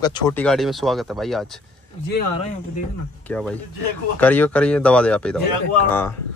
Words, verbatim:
का छोटी गाड़ी में स्वागत है भाई। आज ये आ रहा है यहाँ पे देखना क्या भाई, करियो करिए दबा दे आप ही दबा। हाँ